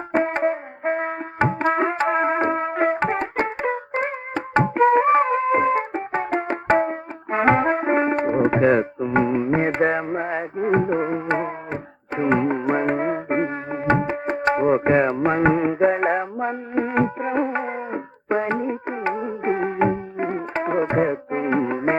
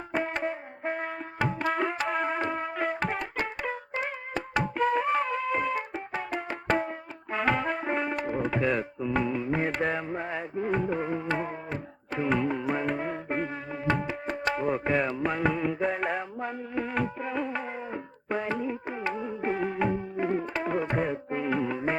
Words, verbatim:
తుమ్మెద మదిలో తుమ్మంది ఒక మంగళ మంత్రం పలికింది ఒక